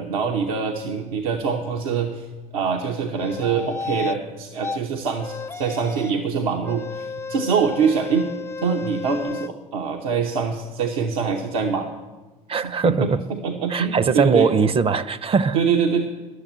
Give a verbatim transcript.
然后你的情你的状况是啊、呃，就是可能是 OK 的，呃，就是上在上线也不是忙碌，这时候我就想，诶，那你到底是啊、呃、在上在线上还是在忙？还是在摸鱼是吧？对对对对。